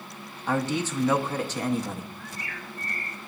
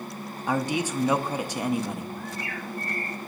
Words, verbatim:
Our deeds were no credit to anybody.